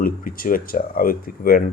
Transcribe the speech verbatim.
ഒളിപ്പിച്ചു വെച്ച ആ വ്യക്തിക്ക് വേണ്ട